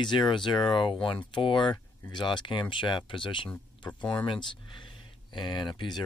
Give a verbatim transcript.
zero zero one four, exhaust camshaft position performance, and a P zero